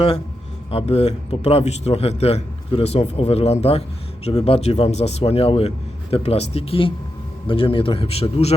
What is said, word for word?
aby poprawić trochę te, które są w overlandach, żeby bardziej Wam zasłaniały te plastiki. Będziemy je trochę przedłużać.